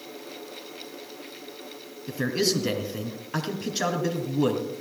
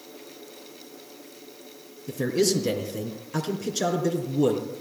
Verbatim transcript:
If there isn't anything, I can pitch out a bit of wood